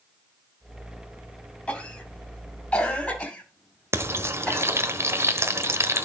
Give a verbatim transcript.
(no speech)